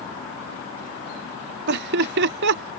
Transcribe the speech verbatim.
(no speech)